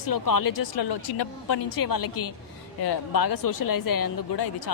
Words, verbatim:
కాలేజెస్లలో చిన్నప్పటి నుంచే వాళ్ళకి బాగా సోషలైజ్ అయ్యేందుకు కూడా ఇది